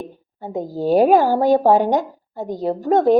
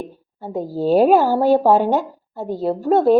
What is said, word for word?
அந்த ஏழை ஆமையை பாருங்க, அது எவ்வளோ வே